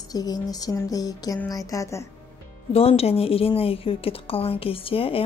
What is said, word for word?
істегеніне сенімді екенін айтады. Дон және Ирина екеуі кетіп қалған кезде